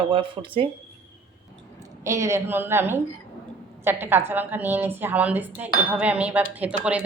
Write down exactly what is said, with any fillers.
ওয়া ফুটছে। এই যে দেখুন বন্ধুরা, আমি চারটে কাঁচা লঙ্কা নিয়ে নিয়েছি হামানদিস্তায়। এভাবে আমি এবার থেতো করে